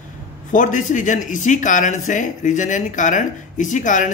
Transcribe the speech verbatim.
for this reason, इसी कारण से, रीजन यानी कारण, इसी कारण